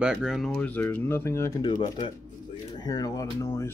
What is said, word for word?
background noise. There's nothing I can do about that. You're hearing a lot of noise.